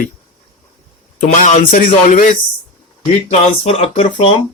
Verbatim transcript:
So my answer is always heat transfer occur from